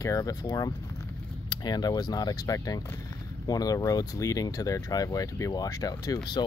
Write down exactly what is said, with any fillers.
care of it for them, and I was not expecting one of the roads leading to their driveway to be washed out too. So